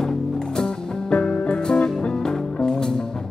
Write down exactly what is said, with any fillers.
(no speech)